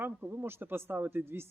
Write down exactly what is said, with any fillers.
рамку, ви можете поставити двісті